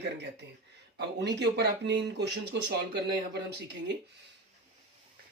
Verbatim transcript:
कहते हैं। अब उन्हीं के ऊपर अपने इन क्वेश्चंस को सॉल्व करना यहाँ पर हम सीखेंगे।